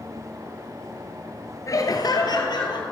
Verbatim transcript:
(no speech)